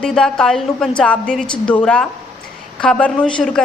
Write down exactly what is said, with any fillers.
ਦਾ ਕੱਲ੍ਹ ਨੂੰ ਪੰਜਾਬ ਦੇ ਵਿੱਚ ਦੌਰਾ। ਖਬਰ ਨੂੰ ਸ਼ੁਰੂ